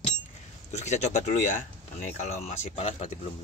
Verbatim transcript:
Terus kita coba dulu ya. Ini kalau masih panas berarti belum